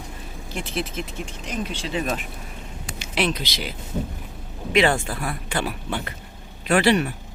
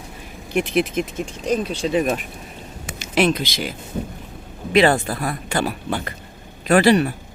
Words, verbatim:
Git git git git git. En köşede gör. En köşeye. Biraz daha. Tamam bak. Gördün mü?